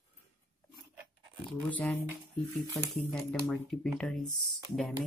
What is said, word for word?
Those and the people think that the multimeter is damaged.